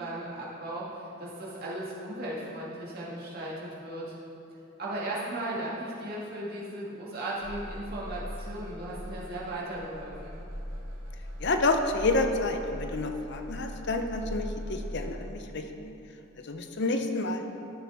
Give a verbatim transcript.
dass das alles umweltfreundlicher gestaltet wird. Aber erstmal danke ich dir für diese großartigen Informationen. Du hast mir sehr weitergeholfen. Ja, doch, zu jeder Zeit. Und wenn du noch Fragen hast, dann kannst du mich dich gerne an mich richten. Also bis zum nächsten Mal.